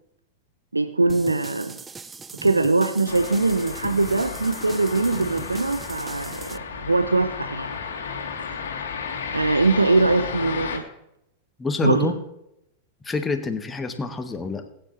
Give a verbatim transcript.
بيكون كذا اللي هو انت كمان بتحدد انت تريد الموضوع وتوقع. انت ايه رايك في الموضوع؟ بص يا رضوى، فكرة إن في حاجة اسمها حظ أو لأ،